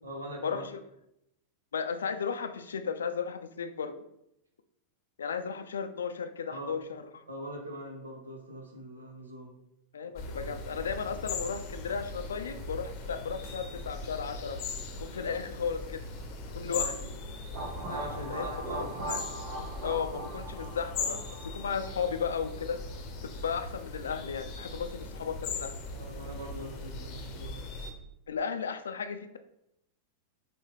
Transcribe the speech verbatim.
اه وانا واروح كمان. شو، بس عايز اروحها في الشتاء، مش عايز اروحها في الصيف برضه. يعني عايز اروحها في شهر اتناشر كده، اه حداشر. اه وانا كمان برضه يا اسطى نفس النظام. فاهم، هتبقى جامدة. انا دايما اصلا لما بروح اسكندريه عشان اصيف بروح في الساعة- بروح في شهر تسعة، في شهر عشرة، بكون في الاخر خالص كده، بكون لوحدي. اه عشان ايه تبقى. اه، ما بكونش في الزحمه بقى، بكون معايا اصحابي بقى وكده، بتبقى احسن من الاهل. يعني بحب ابص من الصحاب اكتر من الاهل. اه وانا برضه نفس النظام. الاهل احسن حاجه فيه